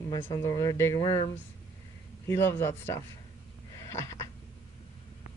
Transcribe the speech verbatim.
My son's over there digging worms. He loves that stuff.